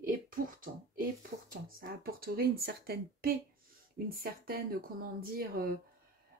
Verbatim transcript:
Et pourtant, et pourtant, ça apporterait une certaine paix, une certaine, comment dire, euh,